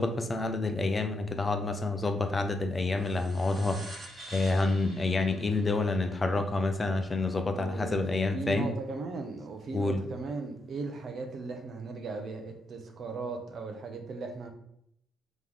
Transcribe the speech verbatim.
أضبط مثلا عدد الأيام. أنا كده هقعد مثلا أظبط عدد الأيام اللي هنقعدها، آه، هن يعني ايه الدول اللي نتحركها مثلا عشان نظبطها على حسب الأيام، وفي نقطة فاهم؟ كمان وفي نقطة قول. كمان ايه الحاجات اللي احنا هنرجع بيها، التذكارات او الحاجات اللي احنا